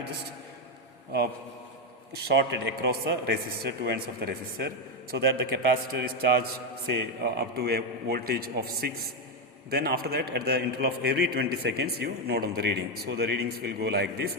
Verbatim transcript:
just uh, shorted across the resistor, two ends of the resistor, so that the capacitor is charged, say uh, up to a voltage of six. Then after that, at the interval of every twenty seconds, you note on the reading. So the readings will go like this.